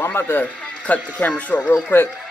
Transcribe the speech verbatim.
I'm about to cut the camera short real quick.